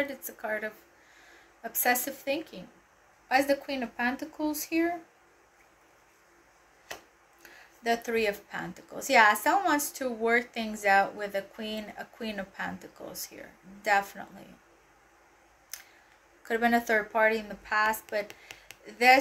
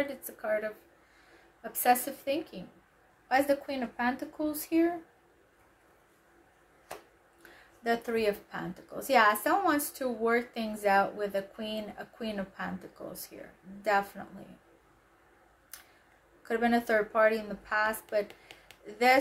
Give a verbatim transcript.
It's a card of obsessive thinking. Why is the Queen of Pentacles here? The Three of Pentacles. Yeah, someone wants to work things out with a queen, a Queen of Pentacles here. Definitely. Could have been a third party in the past, but this